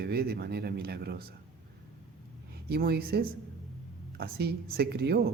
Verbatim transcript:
se ve de manera milagrosa. Y Moisés así se crió